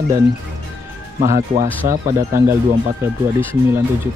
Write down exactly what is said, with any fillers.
dan Maha Kuasa pada tanggal dua puluh empat Februari seribu sembilan ratus tujuh puluh